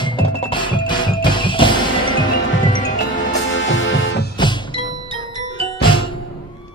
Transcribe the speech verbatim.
(no speech)